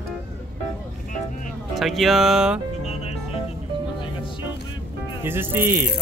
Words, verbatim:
자기야, 유수씨